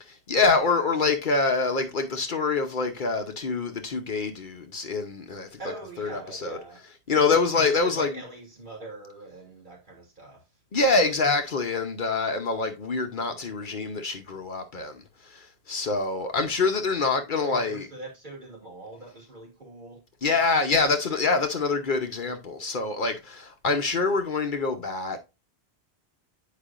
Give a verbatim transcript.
Yeah, or or like uh, like like the story of like uh, the two the two gay dudes in, in I think like oh, the third yeah, episode. Yeah. You know, that was like that was like, like Ellie's mother and that kind of stuff. Yeah, exactly, and uh, and the like weird Nazi regime that she grew up in. So I'm sure that they're not gonna like. There's the episode in the mall that was really cool. Yeah, yeah, that's a, yeah, that's another good example. So like, I'm sure we're going to go back